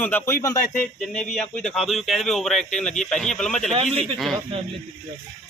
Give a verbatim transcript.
ਹੁੰਦਾ ਕੋਈ ਬੰਦਾ ਇੱਥੇ ਜਿੰਨੇ ਵੀ ਆ ਕੋਈ ਦਿਖਾ ਦਿਓ ਜੋ ਕਹਿ ਦੇਵੇ ਓਵਰ ਐਕਟਿੰਗ ਲੱਗੀ ਪਹਿਲੀਆਂ ਫਿਲਮਾਂ 'ਚ ਲੱਗੀ ਸੀ।